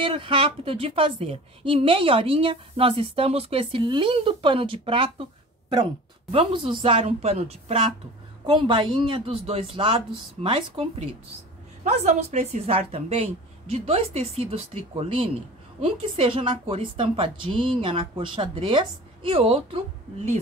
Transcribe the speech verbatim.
rápido de fazer. Em meia horinha, nós estamos com esse lindo pano de prato pronto. Vamos usar um pano de prato com bainha dos dois lados mais compridos. Nós vamos precisar também de dois tecidos tricoline, um que seja na cor estampadinha, na cor xadrez, e outro liso.